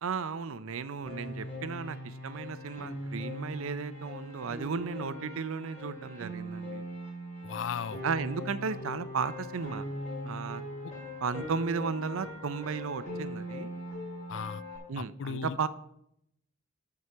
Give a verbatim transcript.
ఆ! అవును. నేను, నేను జెప్పిన నాకిష్టమైన సినిమా 'గ్రీన్ మైల్' ఏదైతే ఉందో అది గూడా నేను ఓటీటీలోనే చూడడం జరిగిందండి. వావ్! ఆ! ఎందుకంటే అది చాలా పాత సినిమా. ఆహ్, ఓహ్! పంతొమ్మిది వందల తొంభైలో వచ్చిందది. ఆ! హ్మ్. అప్పుడు అంత పా